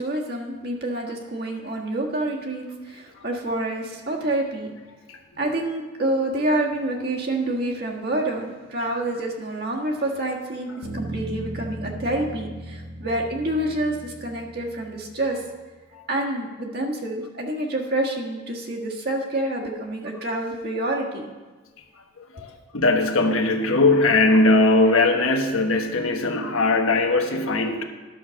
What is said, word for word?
tourism, people are just going on yoga retreats or forests or therapy. I think uh, they are in vacation to be from boredom. Travel is just no longer for sightseeing, it's completely becoming a therapy where individuals disconnected from the stress and with themselves. I think it's refreshing to see the self care becoming a travel priority. That is completely true, and uh, wellness destination are diversifying